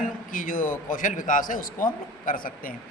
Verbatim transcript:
की जो कौशल विकास है उसको हम कर सकते हैं।